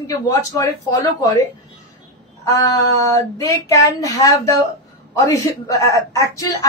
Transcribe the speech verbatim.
watch করে, follow করে, they can have the actual